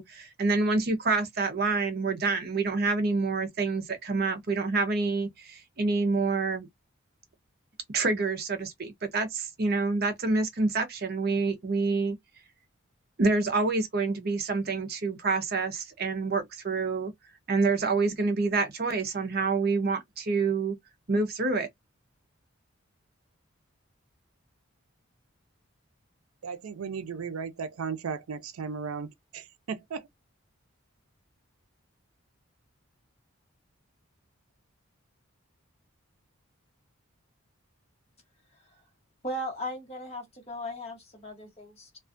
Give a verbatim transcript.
And then once you cross that line, we're done. We don't have any more things that come up. We don't have any, any more triggers, so to speak. But that's, you know, that's a misconception. We, we, there's always going to be something to process and work through. And there's always going to be that choice on how we want to move through it. I think we need to rewrite that contract next time around. Well, I'm going to have to go. I have some other things to